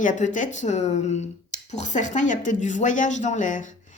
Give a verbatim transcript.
Il y a peut-être, euh, pour certains, il y a peut-être du voyage dans l'air.